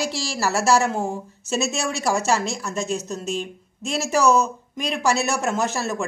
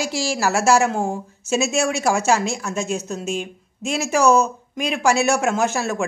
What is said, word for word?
వారికి నల్లదారము శనిదేవుడి కవచాన్ని అందజేస్తుంది. దీనితో మీరు పనిలో ప్రమోషన్లు కూడా